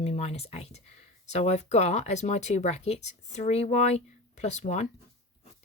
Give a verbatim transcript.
me minus eight. So I've got, as my two brackets, three y plus one